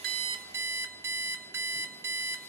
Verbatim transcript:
(no speech)